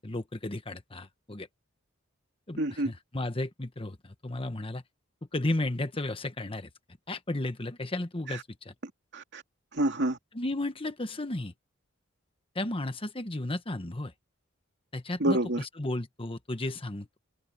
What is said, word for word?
लोकर कधी काढता वगैरे. तर हं, हं. माझा एक मित्र होता. तो मला म्हणाला, "तू कधी मेंढ्याचा व्यवसाय करणार आहेस का? काय पडलंय तुला? कशाला तू उगाच विचार" हां, हां. मी म्हटलं, "तसं नाही. त्या माणसाचा एक जीवनाचा अनुभव आहे. त्याच्यातनं तो बरोबर. कसं बोलतो, तो जे सांगतो."